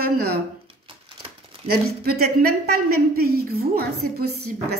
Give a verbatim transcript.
n'habite peut-être même pas le même pays que vous, hein, c'est possible. Parce